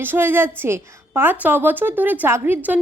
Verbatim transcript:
শেষ হয়ে যাচ্ছে। পাঁচ ছ বছর ধরে চাকরির জন্য